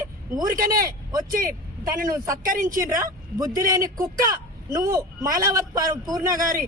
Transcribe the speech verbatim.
ఊరికనే వచ్చి తనను సత్కరించిండ్రా? బుద్ధి లేని కుక్క నువ్వు. మాలావత్ పూర్ణ గారి